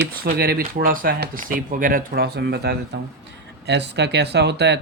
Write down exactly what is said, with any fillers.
Shapes वगैरह भी थोड़ा सा है, तो शेप वगैरह थोड़ा सा मैं बता देता हूँ। एस का कैसा होता है,